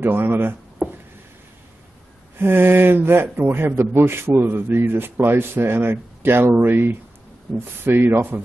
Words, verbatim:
diameter, and that will have the bush full of the displacer, and a gallery will feed off of